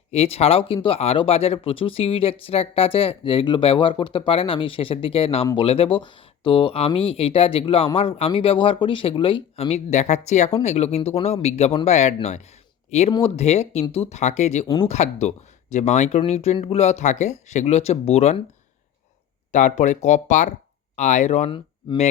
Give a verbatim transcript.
এছাড়াও কিন্তু আরও বাজারে প্রচুর সিউইড এক্সট্র্যাক্ট আছে যেগুলো ব্যবহার করতে পারেন, আমি শেষের দিকে নাম বলে দেব। তো আমি এইটা যেগুলো আমার আমি ব্যবহার করি সেগুলোই আমি দেখাচ্ছি এখন, এগুলো কিন্তু কোনো বিজ্ঞাপন বা অ্যাড নয়। এর মধ্যে কিন্তু থাকে যে অনুখাদ্য যে মাইক্রোনিউট্রিয়েন্টগুলো থাকে সেগুলো হচ্ছে বোরন, তারপরে কপার, আয়রন,